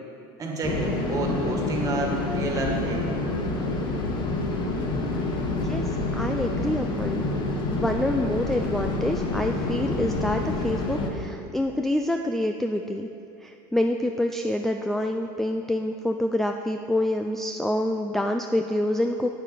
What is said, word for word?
and check if both posting are real or fake. Yes, I agree upon one or more advantage I feel is that the Facebook increase the creativity. Many people share their drawing, painting, photography, poems, song, dance videos, and cooking